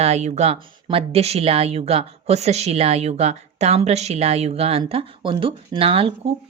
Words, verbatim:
ಯುಗ, ಮಧ್ಯಶಿಲಾಯುಗ, ಹೊಸ ಶಿಲಾಯುಗ, ತಾಮ್ರ ಶಿಲಾಯುಗ ಅಂತ ಒಂದು ನಾಲ್ಕು